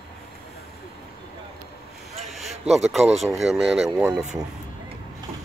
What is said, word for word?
Love the colors on here, man. They're wonderful.